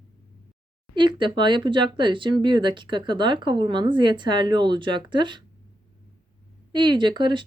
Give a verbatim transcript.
İlk defa yapacaklar için bir dakika kadar kavurmanız yeterli olacaktır. İyice karıştırın.